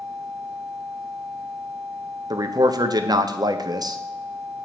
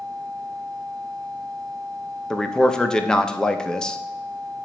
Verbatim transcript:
The reporter did not like this.